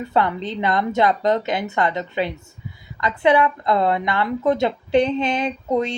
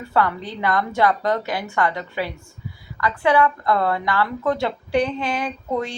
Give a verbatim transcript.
Family, नाम जापक and साधक friends. अक्सर आप आ, नाम को जपते हैं कोई